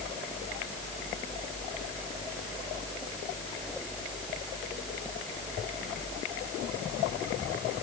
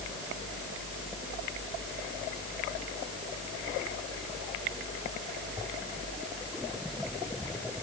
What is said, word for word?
(no speech)